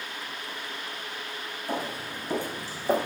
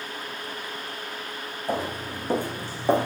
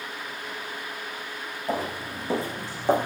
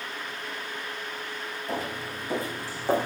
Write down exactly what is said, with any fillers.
(no speech)